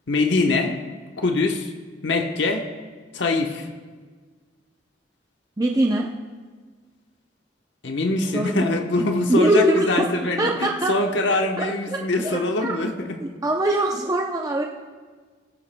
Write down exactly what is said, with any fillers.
Medine, Kudüs, Mekke, Taif. Medine. Emin misin? Bunu, bunu soracak mıyız her seferinde? Son kararın emin misin diye soralım mı? Ama ya sorma.